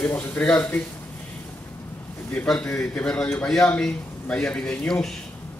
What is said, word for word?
Queremos entregarte de parte de T V Radio Miami, Miami Day News,